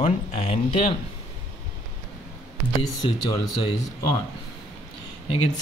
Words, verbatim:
on, and uh, this switch also is on. You can see